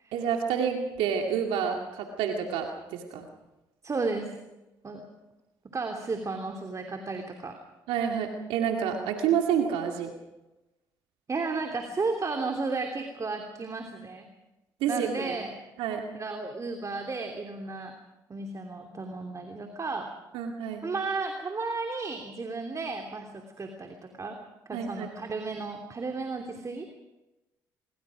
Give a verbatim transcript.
え、じゃあふたりでウーバー買ったりとかですか？そうです。おとか、スーパーのお惣菜買ったりとか。はいはい。え、なんか飽きませんか、味。いや、なんかスーパーのお惣菜は結構飽きますね。なんですよね。で、なんはい。かウーバーでいろんなお店の頼んだりとか、うん、はい。まあ、たまに自分でパスタ作ったりとか、かはいそのはい。軽めの、軽めの自炊